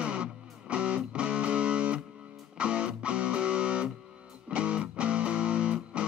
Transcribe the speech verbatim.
(no speech)